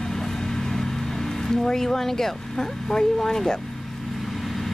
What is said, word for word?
Where you want to go? Huh? Where you want to go?